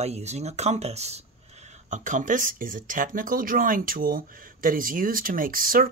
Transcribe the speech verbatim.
by using a compass. A compass is a technical drawing tool that is used to make circles